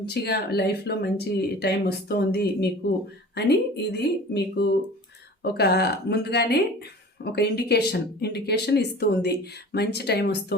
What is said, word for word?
మంచిగా లైఫ్లో మంచి టైం వస్తుంది మీకు అని ఇది మీకు ఒక ముందుగానే ఒక ఇండికేషన్ ఇండికేషన్ ఇస్తూ ఉంది. మంచి టైం వస్తుంది.